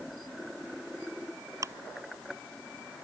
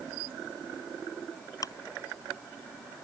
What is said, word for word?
(no speech)